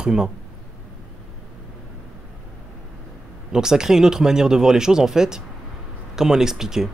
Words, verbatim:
humain. Donc ça crée une autre manière de voir les choses en fait. Comment l'expliquer ?